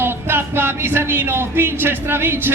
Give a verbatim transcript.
Tappa Misanino, vince, stravince.